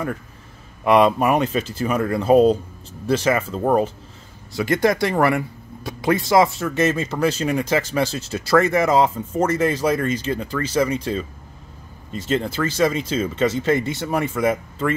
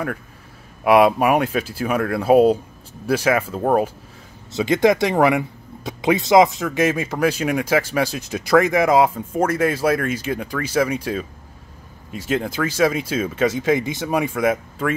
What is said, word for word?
hundred. Uh, my only fifty-two hundred in the whole this half of the world. So get that thing running. The police officer gave me permission in a text message to trade that off, and forty days later he's getting a three seventy-two. He's getting a three seventy-two because he paid decent money for that three